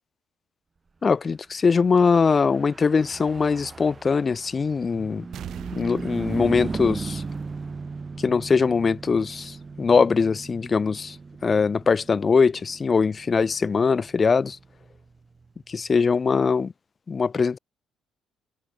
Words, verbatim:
Ah, eu acredito que seja uma uma intervenção mais espontânea, assim, em em lu em momentos que não sejam momentos nobres, assim, digamos, eh, na parte da noite, assim, ou em finais de semana, feriados, que seja uma uma apresentação